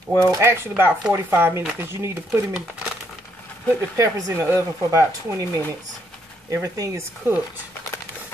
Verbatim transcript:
Well, actually about forty-five minutes, because you need to put them in, put the peppers in the oven for about twenty minutes. Everything is cooked.